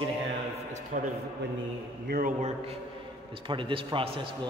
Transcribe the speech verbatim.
We're going to have, as part of when the mural work, as part of this process, we'll